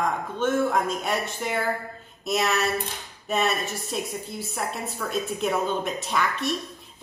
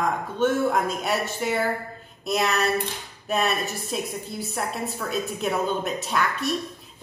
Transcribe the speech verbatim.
uh, glue on the edge there, and then it just takes a few seconds for it to get a little bit tacky.